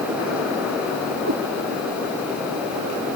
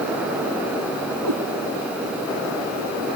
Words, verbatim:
(no speech)